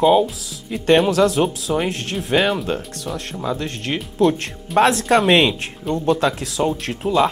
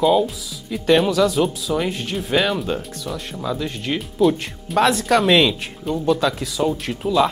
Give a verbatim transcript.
calls e temos as opções de venda, que são as chamadas de put. Basicamente, eu vou botar aqui só o titular,